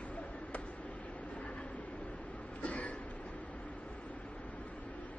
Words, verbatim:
(no speech)